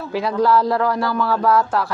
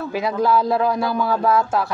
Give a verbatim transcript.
Pinaglalaroan ng mga bata.